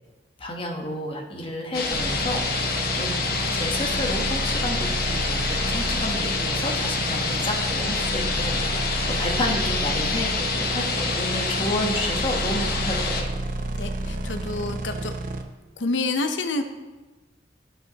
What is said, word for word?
방향으로 일을 해보면서 좀 제 스스로 성취감도 느끼고 성취감을 느끼면서 자신감을 쌓고 할 수 있고 발판을 좀 마련해보고 할 거예요. 조언 주셔서 너무 감사드려요. 네, 저도 그러니까 좀 고민하시는